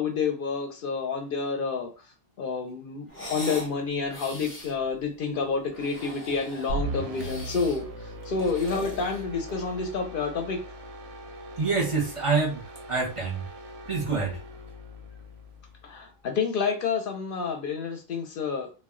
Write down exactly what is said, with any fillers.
will they works uh, on their uh, um, on their money, and how they uh, they think about the creativity and long term vision. So so you have a time to discuss on this top, uh, topic. Yes, yes, I have I have time. Please go ahead. I think like uh, some uh, billionaires thinks uh,